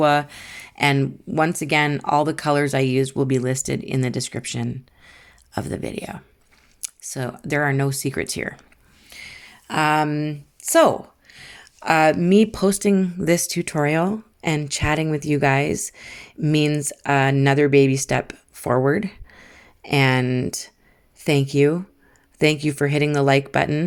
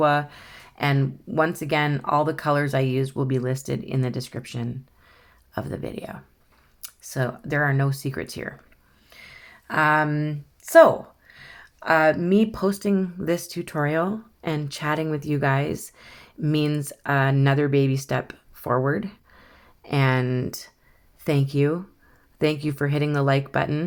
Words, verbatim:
And once again, all the colors I used will be listed in the description of the video. So there are no secrets here. Um, so uh, me posting this tutorial and chatting with you guys means another baby step forward. And thank you. Thank you for hitting the like button.